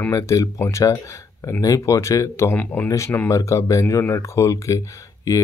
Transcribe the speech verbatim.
में तेल पहुंचा नहीं पहुंचे तो हम उन्नीस नंबर का बेंजो नट खोल के ये